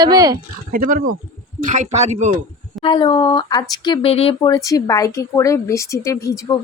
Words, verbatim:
তবে খাইতে পারবো খাই পারিব। হ্যালো, আজকে বেরিয়ে পড়েছি বাইকে করে, বৃষ্টিতে ভিজবো